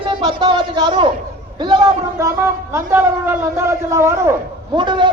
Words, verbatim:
పద్మావతి గారు పిల్లలాపురం గ్రామం నంద్యాల రూరల్ నంద్యాల జిల్లా వారు మూడు